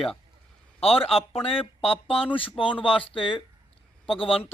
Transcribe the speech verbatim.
ਔਰ ਆਪਣੇ ਪਾਪਾਂ ਨੂੰ ਛੁਪਾਉਣ ਵਾਸਤੇ ਭਗਵੰਤ